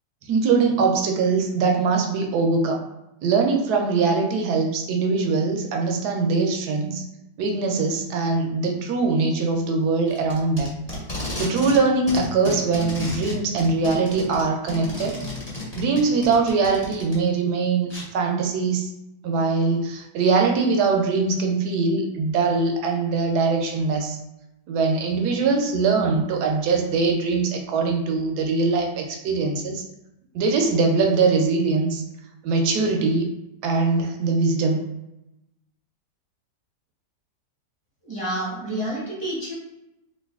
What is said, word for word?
including obstacles that must be overcome. Learning from reality helps individuals understand their strengths, weaknesses, and the true nature of the world around them. The true learning occurs when dreams and reality are connected. Dreams without reality may remain fantasies, while reality without dreams can feel dull and uh, directionless. When individuals learn to adjust their dreams according to the real life experiences, they just develop their resilience, maturity, and the wisdom. Yeah, reality teaches